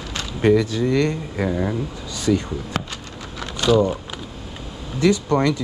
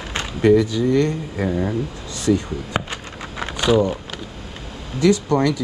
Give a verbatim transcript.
veggie and seafood. So this point